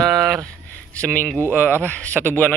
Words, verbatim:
seminggu uh, apa satu bulan